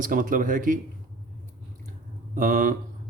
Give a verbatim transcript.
इसका मतलब है कि आ,